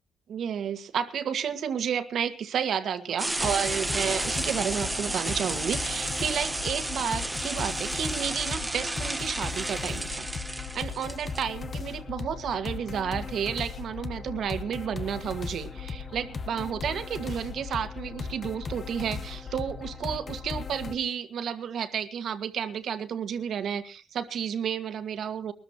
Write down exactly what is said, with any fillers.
Yes, आपके question से मुझे अपना एक किस्सा याद आ गया और मैं उसी के बारे में आपको बताना चाहूँगी कि लाइक एक बार की बात है कि मेरी ना बेस्ट फ्रेंड की शादी का टाइम था एंड ऑन दैट टाइम कि मेरे बहुत सारे डिज़ायर थे लाइक मानो मैं तो ब्राइडमेड बनना था मुझे। लाइक होता है ना कि दुल्हन के साथ में उसकी दोस्त होती है, तो उसको उसके ऊपर भी मतलब रहता है कि हाँ भाई कैमरे के आगे तो मुझे भी रहना है, सब चीज़ में मतलब मेरा वो रोल